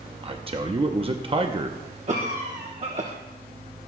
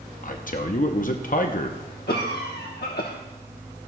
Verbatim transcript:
I tell you, it was a tiger.